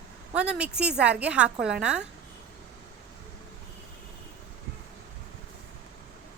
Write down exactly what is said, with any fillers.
ಒಂದು ಮಿಕ್ಸಿ ಜಾರ್ಗೆ ಹಾಕೊಳ್ಳೋಣ.